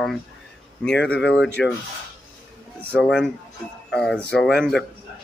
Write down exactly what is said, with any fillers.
near the village of Zelend, uh, Zelenda